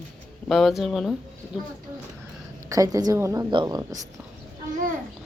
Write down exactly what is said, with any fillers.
বাবা যাবো না, খাইতে যাবো না, দাও আমার কাছে।